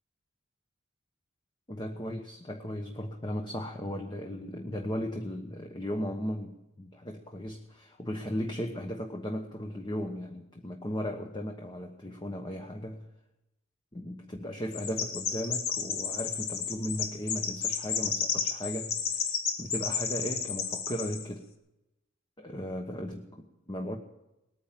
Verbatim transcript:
ده كويس، ده كويس برضه كلامك صح. هو ال- ال- جدولة ال- اليوم عموما من الحاجات الكويسة، وبيخليك شايف أهدافك قدامك طول اليوم. يعني لما يكون ورق قدامك أو على التليفون أو أي حاجة، بتبقى شايف أهدافك قدامك وعارف أنت مطلوب منك إيه، ما تنساش حاجة، ما تسقطش حاجة. بتبقى حاجة إيه كمفكرة ليك كده. آه، ما بقول